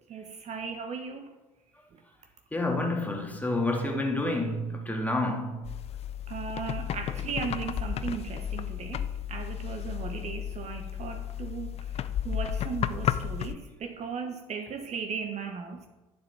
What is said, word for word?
Yes, hi, how are you? Yeah, wonderful. So, what's you been doing up till now? Uh, actually, I'm doing something interesting today. As it was a holiday, so I thought to watch some ghost stories because there's this lady in my house.